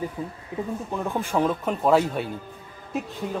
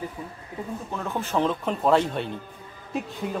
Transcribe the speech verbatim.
দেখুন এটা কিন্তু কোনো রকম সংরক্ষণ করাই হয়নি, ঠিক সেই রকম